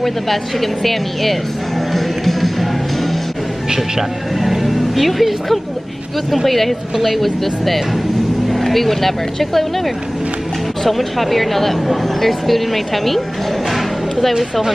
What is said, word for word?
where the best chicken Sammy is. Shit Shack. You just compl you was complaining that his filet was this thin. We would never. Chick-fil-A would never. So much happier now that there's food in my tummy because I was so hungry.